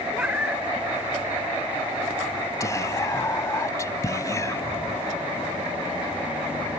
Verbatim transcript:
Dare to be you.